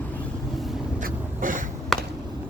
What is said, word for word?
(no speech)